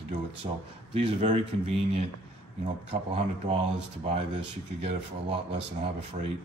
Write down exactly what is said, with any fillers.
do it. So these are very convenient. You know, a couple hundred dollars to buy this. You could get it for a lot less than Harbor Freight.